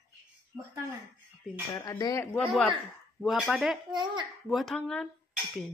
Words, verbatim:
Buah tangan. Pintar. Adek, buah buah buah apa, Dek? Buah tangan. Pintar.